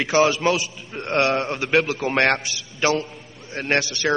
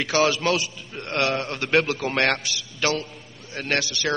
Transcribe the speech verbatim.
because most uh, of the biblical maps don't necessarily